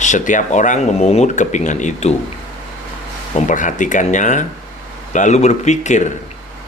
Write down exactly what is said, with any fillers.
Setiap orang memungut kepingan itu, memperhatikannya, lalu berpikir